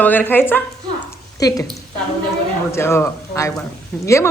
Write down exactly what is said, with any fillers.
वगैरे खायचा ठीक आहे हो आई बा ये मग